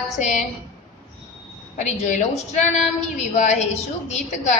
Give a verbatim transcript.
છે ફરી જોઈ લો. ઉષ્ટ્રાનામ હિ વિવાહેષુ ગીત ગા